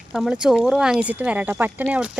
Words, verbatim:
നമ്മൾ ചോറ് വാങ്ങിച്ചിട്ട് വരാം കേട്ടോ. പറ്റണേ അവിടുത്തെ